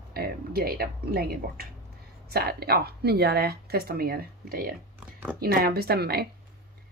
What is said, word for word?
eh, grejer längre bort. Så här, ja, nyare, testa mer grejer innan jag bestämmer mig.